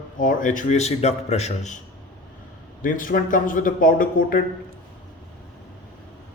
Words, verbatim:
or H V A C duct pressures. The instrument comes with a powder coated